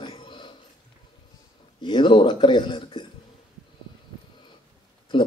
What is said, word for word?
ஏதோ ஒரு அக்கறை அதில் இருக்குது. இந்த